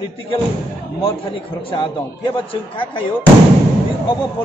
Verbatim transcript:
political more than corruption adong. Pia ba chung kakayo, di obo